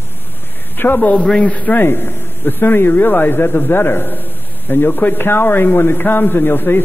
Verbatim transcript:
Trouble brings strength. The sooner you realize that, the better. And you'll quit cowering when it comes, and you'll say,